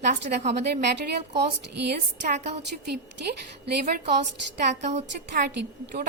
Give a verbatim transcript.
লাস্টে দেখো আমাদের ম্যাটেরিয়াল কস্ট ইজ টাকা হচ্ছে ফিফটি, লেবার কস্ট টাকা হচ্ছে থার্টি, টোটাল